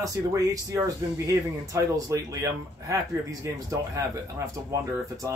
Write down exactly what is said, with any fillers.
Honestly, the way H D R has been behaving in titles lately, I'm happier these games don't have it. I don't have to wonder if it's on.